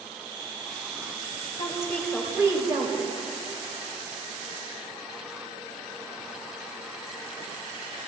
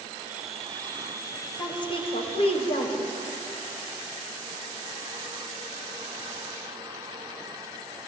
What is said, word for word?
That takes a freeze, don't it?